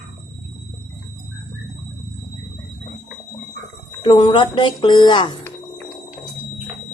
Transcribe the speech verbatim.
ปรุงรสด้วยเกลือ